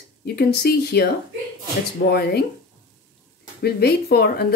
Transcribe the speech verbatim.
You can see here it's boiling. We'll wait for another